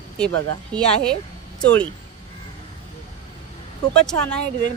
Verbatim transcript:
ती बघा, ही आहे चोळी, खूपच छान आहे डिझाईन